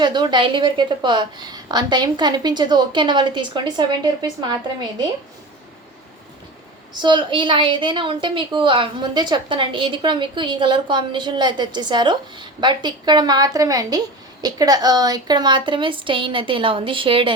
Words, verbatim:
Daily వేర్కి అయితే అంత ఏం కనిపించదు. ఓకే అన్న వాళ్ళు తీసుకోండి. సెవెంటీ రూపీస్ మాత్రమే ఇది. సో ఇలా ఏదైనా ఉంటే మీకు ముందే చెప్తానండి. ఇది కూడా మీకు ఈ కలర్ కాంబినేషన్లో అయితే వచ్చేసారు. బట్ ఇక్కడ మాత్రమే అండి, ఇక్కడ ఇక్కడ మాత్రమే స్టెయిన్ అయితే ఇలా ఉంది, షేడ్